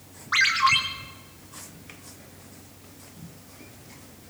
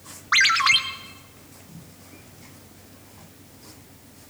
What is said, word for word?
(no speech)